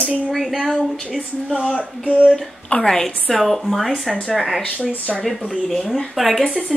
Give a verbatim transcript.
right now, which is not good. Alright, so my center actually started bleeding, but I guess it's